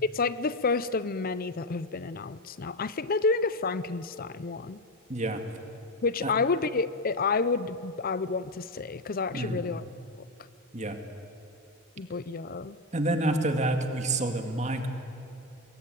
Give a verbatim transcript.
It's like the first of many that have been announced now. I think they're doing a Frankenstein one. Yeah. Which yeah. I would be, I would, I would want to see because I actually mm-hmm. really like the book. Yeah. But yeah. And then after that, we saw the Mike